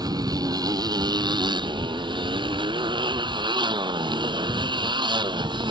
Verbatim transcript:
(no speech)